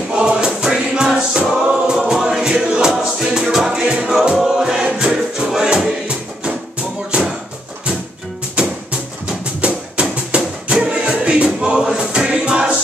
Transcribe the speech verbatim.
Wanna free my soul, wanna get lost in your rock and roll and drift away. One more time. Give me a beat, boy, to free my soul.